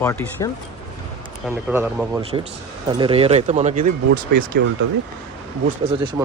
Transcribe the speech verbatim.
Partition and ఇక్కడ thermocol sheets అన్ని rare అయితే మనకి ఇది బూట్ స్పేస్కి ఉంటుంది. బూట్ స్పేస్ వచ్చేసి